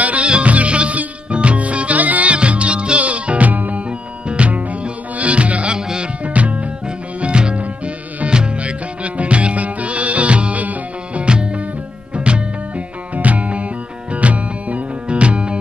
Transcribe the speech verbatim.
(no speech)